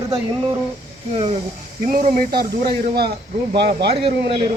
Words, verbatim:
ಇನ್ನೂರು ಇನ್ನೂರು ಮೀಟರ್ ದೂರ ಇರುವ ಬಾಡಿಗೆ ರೂಮಿನಲ್ಲಿರುವ